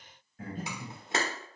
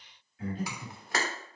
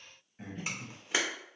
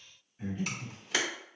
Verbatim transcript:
Mhm.